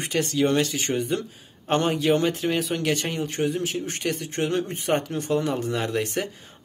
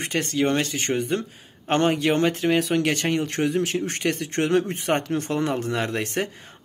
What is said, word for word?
üç test geometri çözdüm. Ama geometrimi en son geçen yıl çözdüğüm için üç testi çözmem üç saatimi falan aldı neredeyse.